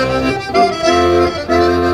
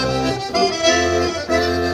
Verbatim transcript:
(no speech)